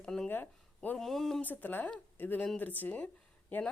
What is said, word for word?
பண்ணுங்கள். ஒரு மூணு நிமிஷத்தில் இது வெந்துருச்சு. ஏன்னா